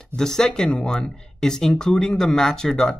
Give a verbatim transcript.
The second one is including the matcher.php